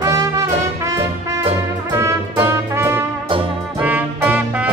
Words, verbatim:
(no speech)